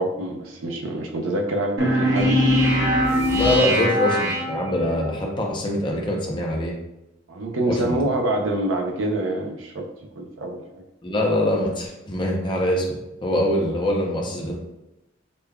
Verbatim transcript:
حكم بس مش مش متذكر هل كان في حد. لا لا، جورج واشنطن يا عم، ده حتى عاصمة أمريكا متسمية عليه. ممكن واشنطن. يسموها بعد بعد كده يعني، مش شرط يكون في أول حاجة. لا لا لا، متسمية على اسمه، هو أول، هو اللي مؤسس ده.